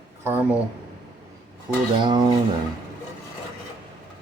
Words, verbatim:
caramel cool down and